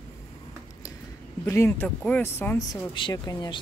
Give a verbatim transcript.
Блин, такое солнце вообще, конечно.